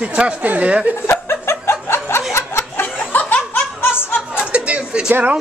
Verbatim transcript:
Testing there. Get on.